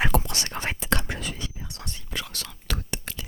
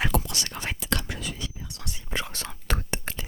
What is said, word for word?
Elle comprend ça qu'en fait, comme je suis hypersensible, je ressens toutes les